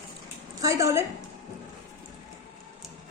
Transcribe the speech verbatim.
খাই তাহলে।